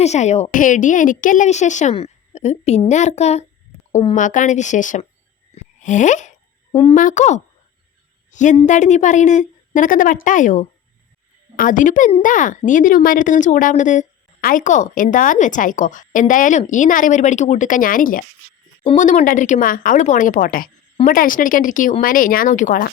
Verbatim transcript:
വിശേഷായോ? എടി എനിക്കല്ല വിശേഷം, പിന്നെ ആർക്കാ? ഉമ്മാക്കാണ് വിശേഷം. ഏ ഉമ്മാക്കോ? എന്താടി നീ പറയണ്? നിനക്കെന്താ വട്ടായോ? അതിനിപ്പോൾ എന്താ? നീ എന്തിനു ഉമ്മാൻ്റെ അടുത്ത് ഇങ്ങനെ ചൂടാവണത്? ആയിക്കോ, എന്താന്ന് വെച്ചാൽ ആയിക്കോ. എന്തായാലും ഈ നാറി പരിപാടിക്ക് കൂട്ടിക്കാൻ ഞാനില്ല. ഉമ്മ ഒന്നും കൊണ്ടാണ്ടിരിക്കുമ്മ, അവൾ പോണെങ്കിൽ പോട്ടെ. ഉമ്മ ടെൻഷൻ അടിക്കാണ്ടിരിക്കും, ഉമ്മാനെ ഞാൻ നോക്കിക്കോളാം.